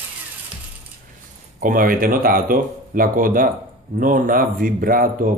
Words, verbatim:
Come avete notato, la coda non ha vibrato